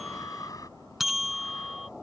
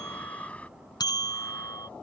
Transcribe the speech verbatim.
(no speech)